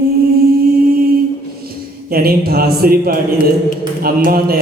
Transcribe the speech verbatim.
ഞാൻ ഈ ഭാസുരി പാടിയത് അമ്മ